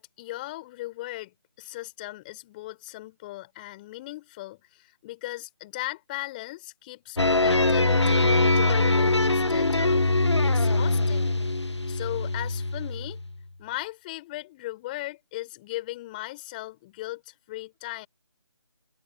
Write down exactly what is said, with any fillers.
your reward system is both simple and meaningful because that balance keeps productivity enjoyable instead of exhausting. So, as for me, my favorite reward is giving myself guilt free time